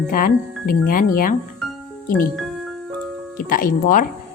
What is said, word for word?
dengan yang ini. Kita impor